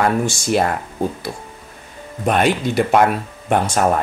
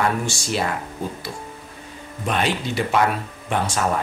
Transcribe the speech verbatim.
manusia utuh, baik di depan bangsa lain